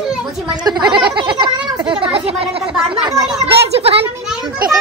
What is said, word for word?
मुझे मनन उसकी जबान से मनन कर बाद में